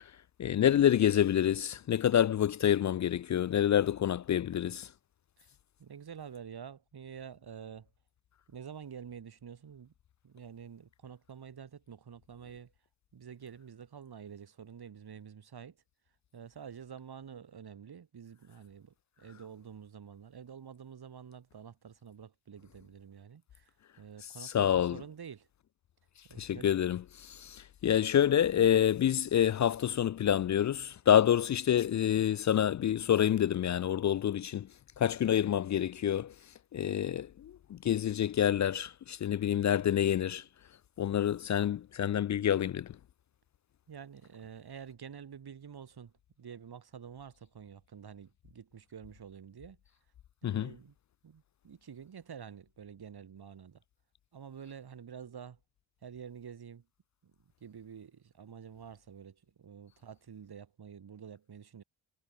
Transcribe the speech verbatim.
E, nereleri gezebiliriz? Ne kadar bir vakit ayırmam gerekiyor? Nerelerde konaklayabiliriz? Ne güzel haber ya. Konya'ya e, ne zaman gelmeyi düşünüyorsun? Yani konaklamayı dert etme. Konaklamayı bize gelin, bizde kalın, ailecek sorun değil. Bizim evimiz müsait. E, sadece zamanı önemli. Biz hani evde olduğumuz zamanlar, evde olmadığımız zamanlarda anahtarı sana bırakıp bile gidebilirim yani. E, Sağ konaklama ol. sorun değil. Teşekkür Ne, ederim. Yani şöyle e, biz e, hafta sonu planlıyoruz. Daha doğrusu işte e, sana bir sorayım dedim yani orada olduğun için kaç gün ayırmam gerekiyor? E, Gezilecek yerler işte ne bileyim nerede ne yenir? Onları sen senden bilgi alayım dedim. Yani e, eğer genel bir bilgim olsun diye bir maksadım varsa Konya hakkında, hani gitmiş görmüş olayım diye. Hı hı. Yani iki gün yeter hani, böyle genel bir manada. Ama böyle hani biraz daha her yerini gezeyim gibi bir amacım varsa, böyle e, tatil de yapmayı burada da yapmayı düşünüyorum.